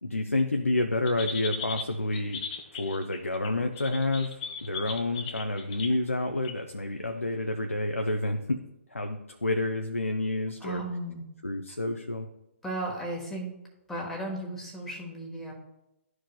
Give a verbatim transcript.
Do you think it'd be a better idea possibly for the government to have their own kind of news outlet that's maybe updated every day other than how Twitter is being used or Um, through social? well, I think, but I don't use social media.